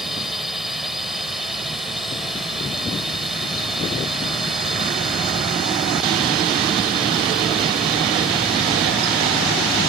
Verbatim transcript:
(no speech)